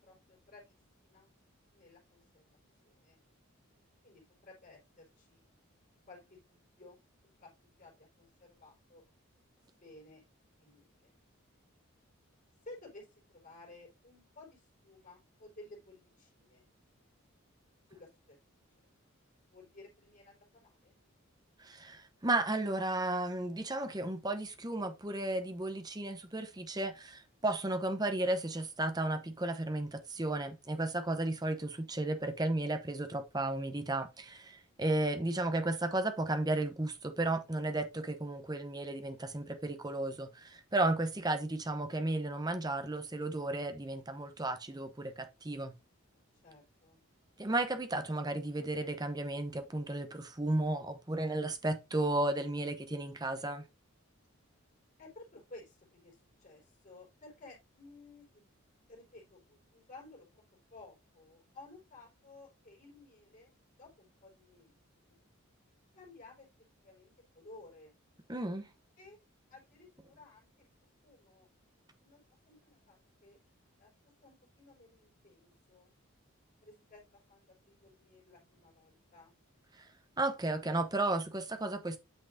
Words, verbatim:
proprio bravissima nella conservazione. Quindi potrebbe esserci qualche dubbio sul fatto che abbia conservato bene il miele. Se dovessi trovare un po' di spuma o delle bollicine sulla superficie, vuol dire che il miele è andato male? Ma allora, mhmm, diciamo che un po' di schiuma oppure di bollicine in superficie possono comparire se c'è stata una piccola fermentazione e questa cosa di solito succede perché il miele ha preso troppa umidità. Ehm, diciamo che questa cosa può cambiare il gusto, però non è detto che comunque il miele diventa sempre pericoloso. Però in questi casi diciamo che è meglio non mangiarlo se l'odore diventa molto acido oppure cattivo. Certo. Ti è mai capitato magari di vedere dei cambiamenti appunto nel profumo oppure nell'aspetto del miele che tieni in casa? È proprio questo che mi è successo, perché, mhmm, ripeto, u usandolo poco poco, ho notato che il miele, dopo un po' di mesi, cambiava effettivamente colore Mh. e addirittura anche il profumo. No, ho sempre notato che, ehm, fosse un pochino meno intenso rispetto a quando aprivo il miele la prima volta. Ah okay, okay, no, però su questa cosa poi s